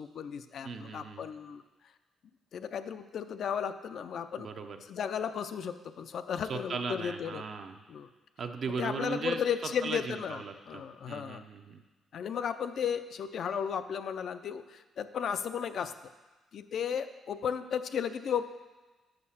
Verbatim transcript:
Open this app हं, मग हं, हं. आपण तिथं काहीतरी उत्तर तर द्यावं लागतं ना, मग आपण बरोबर. जगाला फसवू शकतो, पण स्वतःला तर स्वतःला उत्तर नाही. देतो ना. हां. हं. अगदी मग ते बरोबर. आपल्याला म्हणजे कुठेतरी एक शेप स्वतःला देतं ना. जिंकावं लागतं. अ, हं, हां. हं, हं, हं. आणि मग आपण ते शेवटी हळू-हळू आपल्या मनाला आणि ते त्यात पण असं पण एक असतं, की ते ओपन टच केलं, की ते ओप